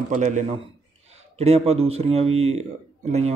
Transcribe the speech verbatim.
ਆਪਾਂ ਲੈ ਲੈਣਾ। ਜਿਹੜੀਆਂ ਆਪਾਂ ਦੂਸਰੀਆਂ ਵੀ ਲਈਆਂ